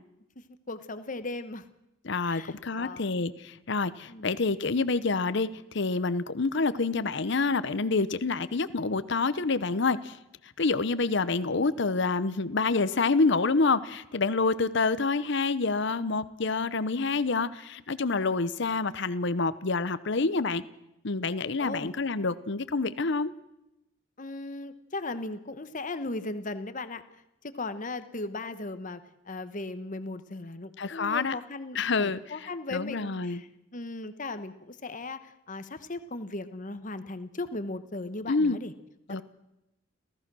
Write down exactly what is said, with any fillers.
Cuộc sống về đêm mà. Rồi, cũng khó Ờ. thiệt. Rồi, vậy Ừm. thì, kiểu như, bây giờ đi, thì mình cũng có lời khuyên cho bạn á là bạn nên điều chỉnh lại cái giấc ngủ buổi tối trước đi bạn ơi. Ví dụ như bây giờ bạn ngủ từ, à, ba giờ sáng mới ngủ, đúng hông? Thì bạn lùi từ từ thôi, hai giờ, một giờ rồi mười hai giờ, nói chung là lùi xa mà thành mười một giờ là hợp lý nha bạn. Ừm, bạn nghĩ là bạn Ồ! có làm được, ừm, cái công việc đó hông? Ừm, chắc là mình cũng sẽ lùi dần dần đấy bạn ạ. Chứ còn á từ ba giờ mà, ờ, về mười một giờ là nó Hơi cũng khó hơi đó. khó khăn ờ, Ừ, khó khăn với đúng mình. rồi. Ừm, chắc là mình cũng sẽ, ờ, sắp xếp công việc nó hoàn thành trước mười một giờ như bạn nói Ừm, để có được.